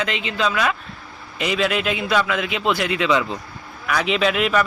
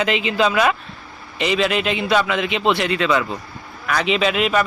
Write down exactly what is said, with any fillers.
সাথেই কিন্তু আমরা এই ব্যাটারিটা কিন্তু আপনাদেরকে পৌঁছে দিতে পারবো। আগে ব্যাটারি পাবেন